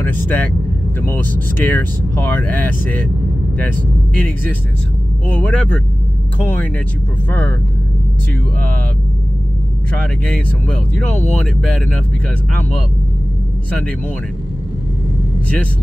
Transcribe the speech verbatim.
to stack the most scarce hard asset that's in existence, or whatever coin that you prefer to uh, try to gain some wealth. You don't want it bad enough, because I'm up Sunday morning just